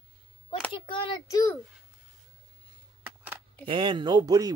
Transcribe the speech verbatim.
What you gonna do? And nobody